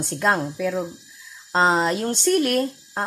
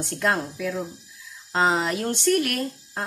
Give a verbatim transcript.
sigang. Pero uh, yung sili, uh,